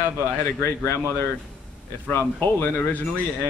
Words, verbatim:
I have, uh, I had a great grandmother from Poland originally, and